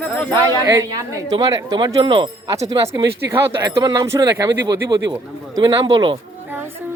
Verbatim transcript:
তোমার তোমার জন্য। আচ্ছা তুমি আজকে মিষ্টি খাও, তোমার নাম শুনে রাখি, আমি দিব দিব দিব তুমি নাম বলো।